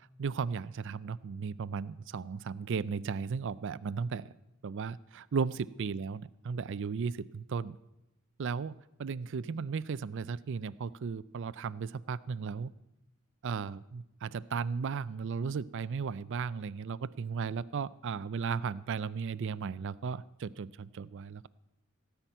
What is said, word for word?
ด้วยความอยากจะทำเนาะ ผมมีประมาณ สองสาม เกมในใจ ซึ่งออกแบบมาตั้งแต่แบบว่าร่วม สิบ ปีแล้วเนี่ย ตั้งแต่อายุ ยี่สิบ ต้น ๆ แล้วประเด็นคือที่มันไม่เคยสำเร็จสักทีเนี่ย พอคือพอเราทำไปสักพักหนึ่งแล้ว เอ่อ อาจจะตันบ้าง เรารู้สึกไปไม่ไหวบ้าง อะไรอย่างเงี้ย เราก็ทิ้งไว้ แล้วก็ อ่า เวลาผ่านไปเรามีไอเดียใหม่ เราก็จด ๆ ๆ ๆ ไว้ แล้วก็